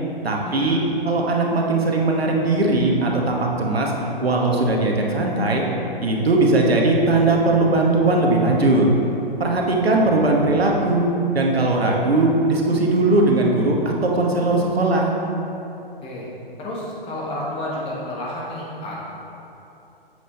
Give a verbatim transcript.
Tapi, kalau anak makin sering menarik diri atau tampak cemas walau sudah diajak santai, itu bisa jadi tanda perlu bantuan lebih lanjut. Perhatikan perubahan perilaku, dan kalau ragu, diskusi dulu dengan guru atau konselor sekolah. Oke, terus kalau orang tua juga kelelahan nih,